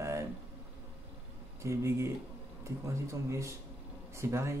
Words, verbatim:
euh, T B G, c'était quoi, c'est tombé, c'est pareil.